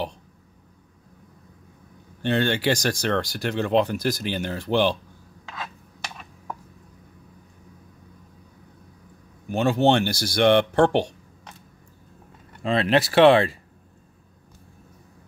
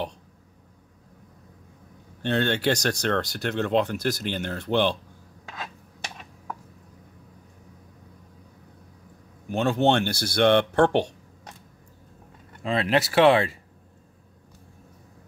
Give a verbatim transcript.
And I guess that's their certificate of authenticity in there as well. One of one. This is uh, purple. Alright, next card.